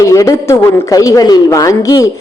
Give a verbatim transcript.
எடுத்து உன் கைகளில் வாங்கி